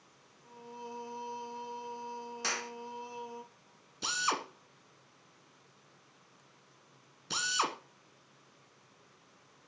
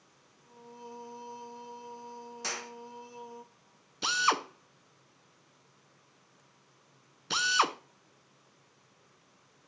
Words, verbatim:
(no speech)